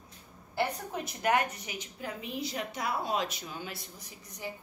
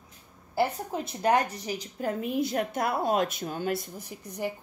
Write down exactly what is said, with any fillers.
Essa quantidade, gente, pra mim já tá ótima, mas se você quiser